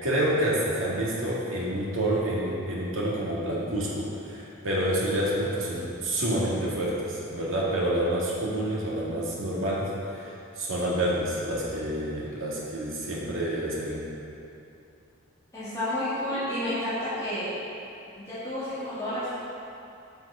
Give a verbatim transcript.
Creo que hasta se han visto en un tono, en, en un tono como blancuzco, pero eso ya es porque son sumamente fuertes, ¿verdad? Pero las más comunes o las más normales son las verdes, las que, las que siempre se ven. Está muy cool y me encanta que ya tuvo así como todas las